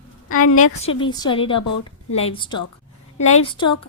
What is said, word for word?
And next we studied about livestock. Livestock